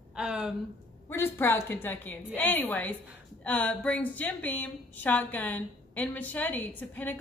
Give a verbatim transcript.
Um, we're just proud Kentuckians. Yes. Anyways, uh, brings Jim Beam, shotgun, and machete to Pentagon.